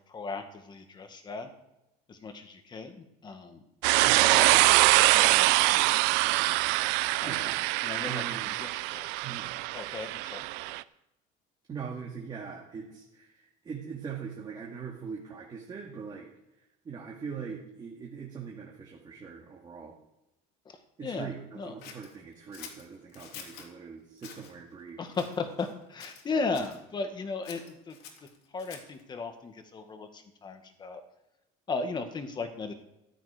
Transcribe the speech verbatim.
proactively address that as much as you can. Um, okay. No, I was gonna say, yeah, it's it's it's definitely something. I've never fully practiced it, but like, you know, I feel like it, it, it's something beneficial for sure overall. It's yeah, free. That's no. the sort of thing. It's free, so it doesn't cost money to literally sit somewhere and breathe. Yeah, but you know, and the the part I think that often gets overlooked sometimes about, uh, you know, things like meditation.